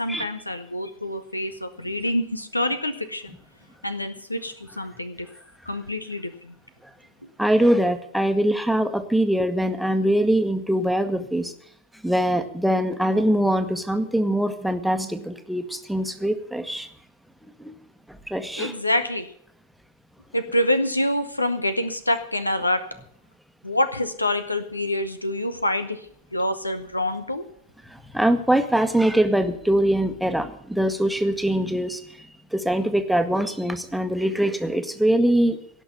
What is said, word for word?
Sometimes I'll go through a phase of reading historical fiction and then switch to something diff- completely different. I do that. I will have a period when I'm really into biographies, where then I will move on to something more fantastical, keeps things very fresh. Fresh. Exactly. It prevents you from getting stuck in a rut. What historical periods do you find yourself drawn to? I'm quite fascinated by Victorian era, the social changes, the scientific advancements, and the literature. It's really